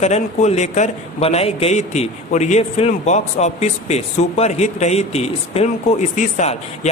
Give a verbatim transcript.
करण को लेकर बनाई गई थी और ये फिल्म बॉक्स ऑफिस पे सुपर हिट रही थी। इस फिल्म को इसी साल